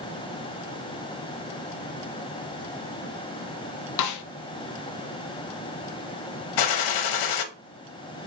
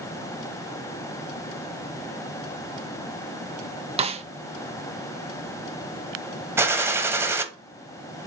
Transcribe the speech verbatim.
(no speech)